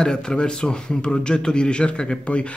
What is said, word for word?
attraverso un progetto di ricerca che poi